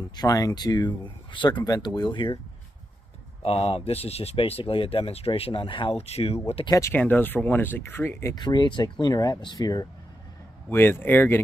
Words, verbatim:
trying to circumvent the wheel here. Uh, this is just basically a demonstration on how to, what the catch can does for one is it, cre it creates a cleaner atmosphere with air getting